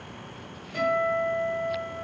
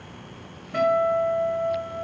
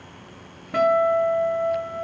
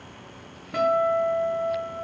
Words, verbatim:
(no speech)